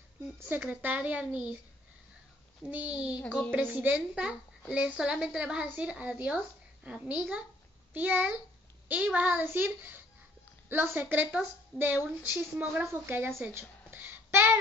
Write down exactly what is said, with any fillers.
secretaria ni, ni copresidenta, le solamente le vas a decir adiós, amiga, fiel, y vas a decir los secretos de un chismógrafo que hayas hecho. Pero